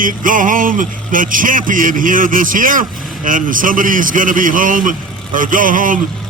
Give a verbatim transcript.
Go home the champion here this year, and somebody's going to be home or go home